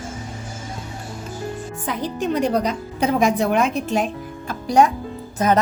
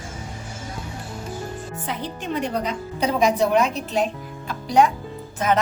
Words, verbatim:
साहित्यामध्ये बघा तर बघा जवळा घेतलाय, आपल्या झाडा